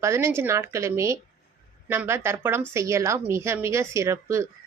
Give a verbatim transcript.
பதினஞ்சு நாட்களுமே நம்ம தர்ப்பணம் செய்யலாம். மிக மிக சிறப்பு.